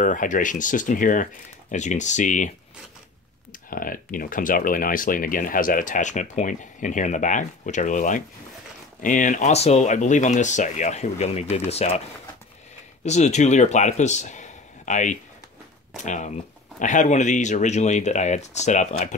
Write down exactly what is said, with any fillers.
hydration system here. As you can see, uh, you know, comes out really nicely. And again, it has that attachment point in here in the back, which I really like. And also, I believe on this side, yeah, here we go, let me dig this out. This is a two liter Platypus. I um, I had one of these originally that I had set up. I put